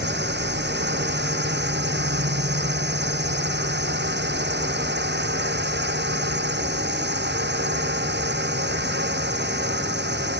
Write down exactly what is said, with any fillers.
(no speech)